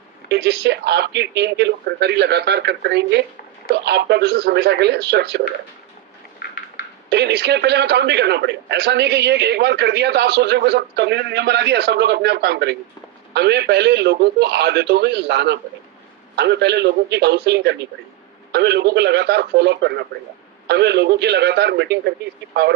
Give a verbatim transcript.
कि जिससे आपकी टीम के लोग खरीदारी लगातार करते रहेंगे तो आपका बिजनेस हमेशा के लिए सुरक्षित हो जाएगा। लेकिन इसके लिए पहले हमें काम भी करना पड़ेगा। ऐसा नहीं कि ये एक बार कर दिया तो आप सोच रहे हो कि सब कंपनी ने नियम बना दिया सब लोग अपने आप काम करेंगे। हमें पहले लोगों को आदतों में लाना पड़ेगा, हमें पहले लोगों की काउंसलिंग करनी पड़ेगी, हमें लोगों को लगातार फॉलो अप करना पड़ेगा, हमें लोगों की लगातार मीटिंग करके इसकी पावर